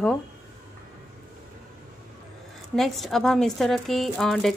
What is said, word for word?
हो। नेक्स्ट अब हम इस तरह की